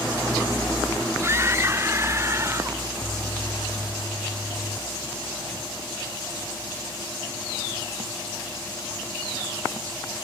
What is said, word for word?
(no speech)